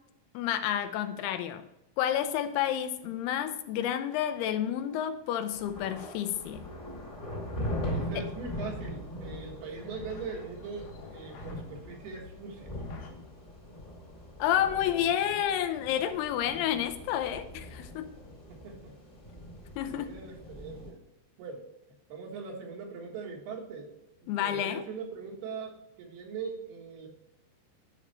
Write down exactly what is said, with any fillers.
Ma- al contrario. ¿Cuál es el país más grande del mundo por superficie? Esa es muy fácil. El país más grande del mundo eh, por superficie es Rusia. Oh, muy bien. Eres muy bueno en esto, ¿eh? Tiene la experiencia. Bueno, vamos a la segunda pregunta de mi parte. Te voy a hacer Vale. una pregunta que viene en el